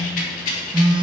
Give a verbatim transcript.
(no speech)